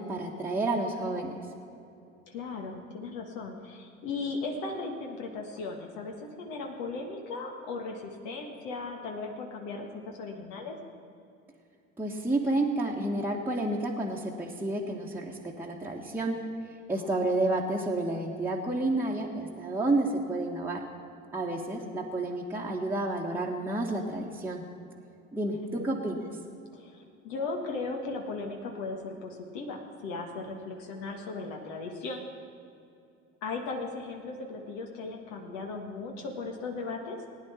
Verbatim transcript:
para atraer a los jóvenes. Claro, tienes razón. Y estas reinterpretaciones a veces generan polémica o resistencia, tal vez por cambiar recetas originales. Pues sí, pueden ca- generar polémica cuando se percibe que no se respeta la tradición. Esto abre debates sobre la identidad culinaria y hasta dónde se puede innovar. A veces, la polémica ayuda a valorar más la tradición. Dime, ¿tú qué opinas? Yo creo que la polémica puede ser positiva si hace reflexionar sobre la tradición. ¿Hay tal vez ejemplos de platillos que hayan cambiado mucho por estos debates?